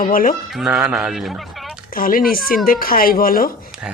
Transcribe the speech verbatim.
বলো না না আসবে না তাহলে নিশ্চিন্তে খাই বলো।